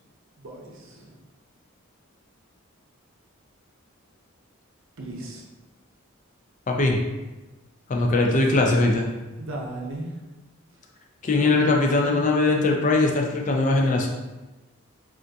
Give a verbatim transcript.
boys. Please. Papi, cuando querés te doy clase, ¿viste? Dale. ¿Quién era el capitán de la nave de Enterprise de Star Trek La Nueva Generación?